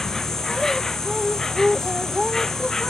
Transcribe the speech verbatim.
(no speech)